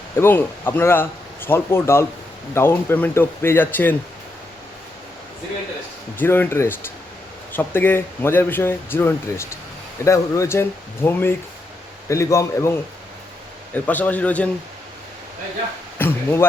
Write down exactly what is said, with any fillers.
এবং আপনারা স্বল্প ডাউন পেমেন্টও পেয়ে যাচ্ছেন, জিরো ইন্টারেস্ট। সবথেকে মজার বিষয় জিরো ইন্টারেস্ট। এটা রয়েছেন ভৌমিক টেলিকম এবং এর পাশাপাশি রয়েছেন মোবাইল